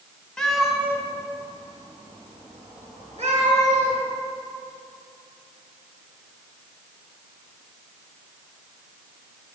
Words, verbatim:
(no speech)